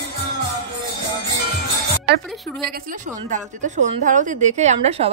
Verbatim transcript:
তারপরে শুরু হয়ে গেছিল সন্ধ্যা আরতি। তো সন্ধ্যা আরতি দেখে আমরা সবাই